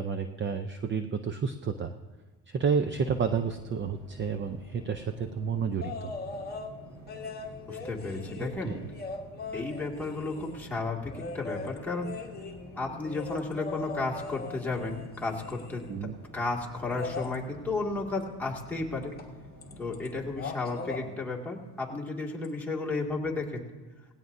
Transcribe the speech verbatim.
আমার একটা শরীরগত সুস্থতা সেটাই সেটা বাধাগ্রস্ত হচ্ছে এবং এটার সাথে তো মনও জড়িত। বুঝতে পেরেছি। দেখেন, এই ব্যাপারগুলো খুব স্বাভাবিক একটা ব্যাপার। কারণ আপনি যখন আসলে কোনো কাজ করতে যাবেন, কাজ করতে কাজ করার সময় কিন্তু অন্য কাজ আসতেই পারে। তো এটা খুবই স্বাভাবিক একটা ব্যাপার। আপনি যদি আসলে বিষয়গুলো এভাবে দেখেন,